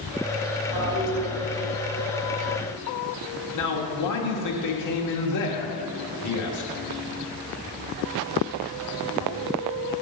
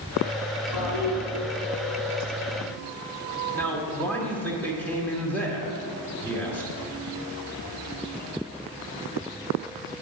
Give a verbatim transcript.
Now, why do you think they came in there? He asked.